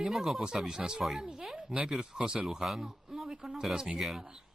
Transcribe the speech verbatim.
Nie mogą postawić na swoim. Najpierw José Luján, teraz Miguel.